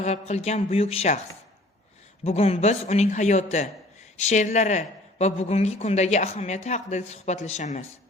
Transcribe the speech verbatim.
qilgan buyuk shaxs. Bugun biz uning hayoti, she'rlari va bugungi kundagi ahamiyati haqida suhbatlashamiz.